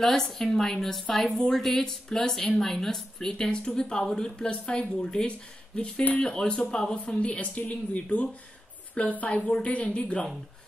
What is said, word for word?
plus and minus five voltage, plus and minus, it has to be powered with plus five voltage, which will also power from the S T Link V two plus five voltage and the ground.